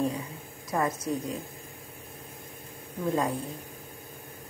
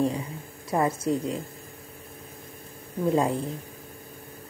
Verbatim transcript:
चार चीज़ें मिलाइए।